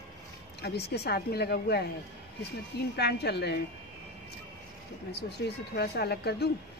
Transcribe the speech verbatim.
अब इसके साथ में लगा हुआ है, इसमें तीन प्लांट चल रहे हैं, तो मैं सोच रही हूँ इसे थोड़ा सा अलग कर दूँ